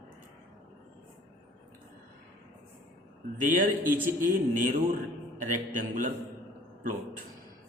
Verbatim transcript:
There is a narrow rectangular plot